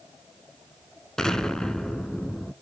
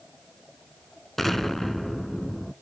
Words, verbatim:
(no speech)